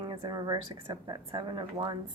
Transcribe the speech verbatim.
is in reverse except that Seven of Wands